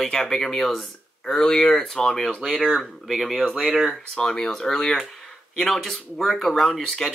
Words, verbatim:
You can have bigger meals earlier, smaller meals later, bigger meals later, smaller meals earlier. You know, just work around your schedule.